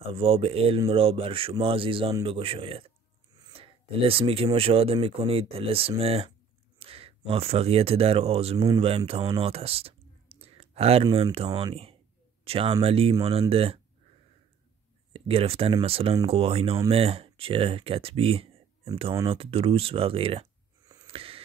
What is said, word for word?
ابواب علم را بر شما عزیزان بگشاید. طلسمی که مشاهده میکنید طلسم موفقیت در آزمون و امتحانات است. هر نوع امتحانی، چه عملی مانند گرفتن مثلا گواهی نامه، چه کتبی، امتحانات دروس و غیره.